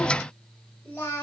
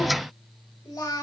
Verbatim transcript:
La